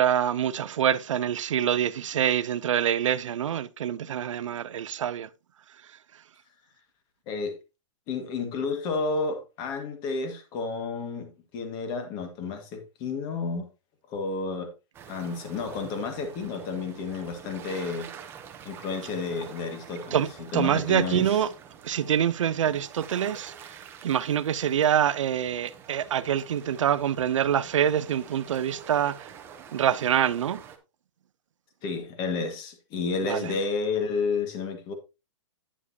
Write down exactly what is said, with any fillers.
mucha fuerza en el siglo dieciséis dentro de la iglesia, ¿no? El que lo empiezan a llamar el sabio. Eh, in- incluso antes con quién era, no, Tomás de Aquino o Anselmo, no, con Tomás de Aquino también tiene bastante influencia de, de Aristóteles. Tom- y Tomás Tomás de Aquino, si tiene influencia de Aristóteles, imagino que sería eh, eh, aquel que intentaba comprender la fe desde un punto de vista racional, ¿no? Sí, él es. Y él es Vale. del, si no me equivoco,